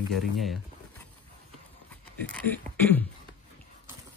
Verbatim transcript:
jarinya ya.